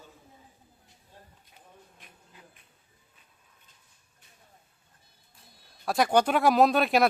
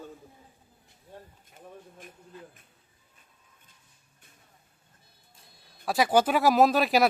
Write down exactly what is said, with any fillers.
আচ্ছা, কত টাকা মন ধরে কেনা